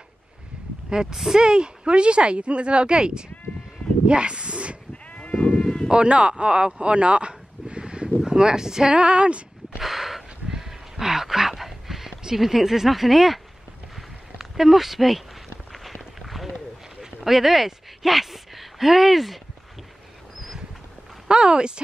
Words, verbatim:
Let's see. What did you say? You think there's a little gate? Yes. Or not. Uh oh, or not. I might have to turn around. Oh crap. Stephen thinks there's nothing here. There must be. Oh yeah, there is. Yes, there is. Oh, it's